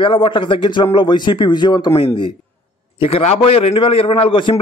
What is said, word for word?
వేల ఓట్లకు తగ్గించడంలో వైసీపీ విజయవంతమైంది. ఇక రాబోయే రెండు వేల ఇరవై నాలుగు అసెంబ్లీ